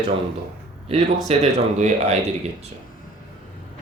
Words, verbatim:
정도, 일곱 세대 정도의 아이들이겠죠.